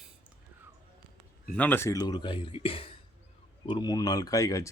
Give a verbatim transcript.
இன்னொன்று சைடில் ஒரு காய் இருக்குது. ஒரு மூணு நாலு காய் காய்ச்சி